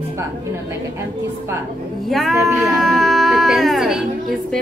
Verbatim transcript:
spot, you know, like an empty spot. Yeah. The density is very